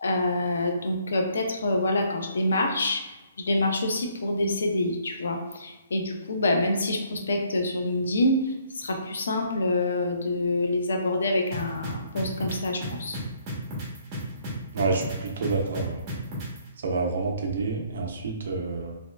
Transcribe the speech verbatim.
Euh, donc euh, peut-être euh, voilà quand je démarche, je démarche aussi pour des C D I, tu vois. Et du coup, bah, même si je prospecte sur LinkedIn, ce sera plus simple euh, de les aborder avec un post comme ça, je pense. Ouais, je suis plutôt d'accord. Ça va vraiment t'aider. Et ensuite, euh,